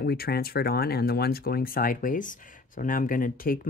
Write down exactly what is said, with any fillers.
we transferred on and the ones going sideways. So now I'm going to take